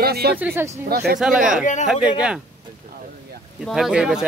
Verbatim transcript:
कैसा लगा? थक गए क्या? थक गए।